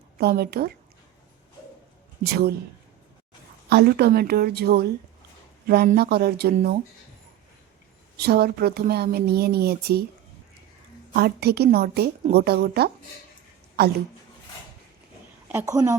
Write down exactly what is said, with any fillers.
টমেটোর ঝোল। আলু টমেটোর ঝোল রান্না করার জন্য সবার প্রথমে আমি নিয়ে নিয়েছি আট থেকে নটে গোটা গোটা আলু। এখন